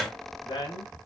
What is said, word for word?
Then